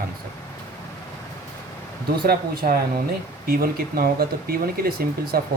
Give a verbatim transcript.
Answer. दूसरा पूछा है उन्होंने पी वन कितना होगा, तो पी वन के लिए सिंपल सा